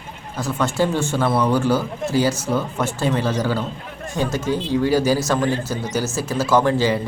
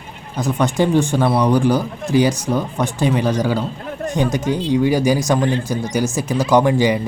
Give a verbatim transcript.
అసలు first time చూస్తున్నాం మా ఊర్లో త్రీ ఇయర్స్లో ఫస్ట్ టైం ఇలా జరగడం. ఇంతకీ ఈ వీడియో దేనికి సంబంధించిందో తెలిస్తే కింద కామెంట్ చేయండి.